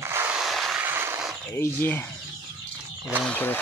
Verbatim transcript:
এই যে এরকম করে